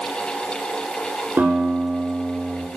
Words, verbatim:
(no speech)